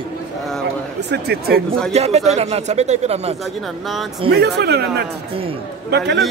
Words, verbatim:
C'était Nantes, ça bête na Nantes. Mais il y a ça dans la Nantes.